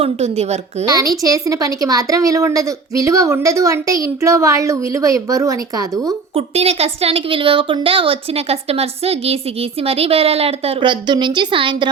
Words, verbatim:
ఉంటుంది వర్క్, కానీ చేసిన పనికి మాత్రం విలువ ఉండదు. విలువ ఉండదు అంటే ఇంట్లో వాళ్ళు విలువ ఇవ్వరు అని కాదు, కుట్టిన కష్టానికి విలువ ఇవ్వకుండా వచ్చిన కస్టమర్స్ గీసి గీసి మరీ బేరాలాడతారు. ప్రొద్దు నుంచి సాయంత్రం